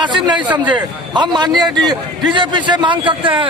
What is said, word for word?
मुनासिब नहीं समझे। हम माननीय बीजेपी से मांग करते हैं